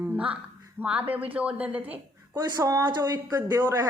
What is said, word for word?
ਨਾ ਮਾਂ ਪਿਓ ਵੀ ਤੋੜ ਦਿੰਦੇ ਤੇ ਕੋਈ ਸੌਂ ਚੋਂ ਇੱਕ ਦਿਓ ਰਹਿ